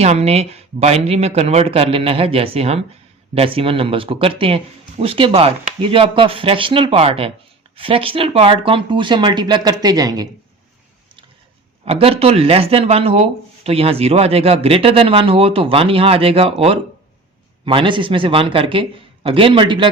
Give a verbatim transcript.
हमने बाइनरी में कन्वर्ट कर लेना है जैसे हम डेसिमल नंबर्स को करते हैं। उसके बाद ये जो आपका फ्रैक्शनल पार्ट है, फ्रैक्शनल पार्ट को हम टू से मल्टीप्लाई करते जाएंगे। अगर तो लेस देन वन हो तो यहाँ जीरो आ जाएगा, ग्रेटर देन वन हो तो वन यहाँ आ जाएगा और माइनस इसमें से वन करके अगेन मल्टीप्लाई